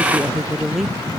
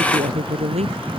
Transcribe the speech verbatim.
Aku